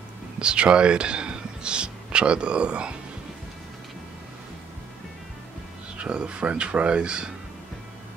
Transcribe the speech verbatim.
Let's try it. Let's try the let's try the French fries.